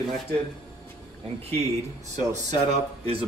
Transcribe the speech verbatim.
Connected and keyed, so setup is a